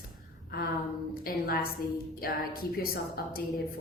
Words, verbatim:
Um, and lastly, uh, keep yourself updated for